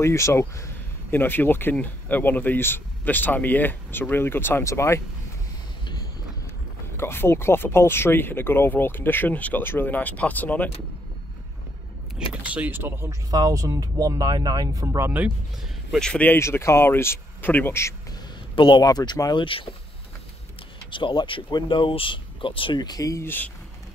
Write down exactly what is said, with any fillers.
So, you know, if you're looking at one of these this time of year, it's a really good time to buy. Got a full cloth upholstery in a good overall condition. It's got this really nice pattern on it. As you can see, it's done one hundred thousand, one ninety-nine from brand new, which for the age of the car is pretty much below average mileage. It's got electric windows, got two keys,